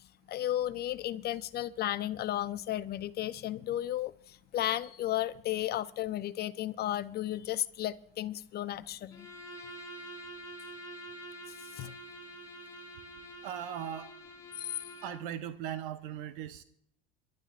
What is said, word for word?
You need intentional planning alongside meditation. Do you plan your day after meditating, or do you just let things flow naturally? Uh, I try to plan after meditation